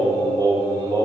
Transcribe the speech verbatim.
Boom, boom, boom.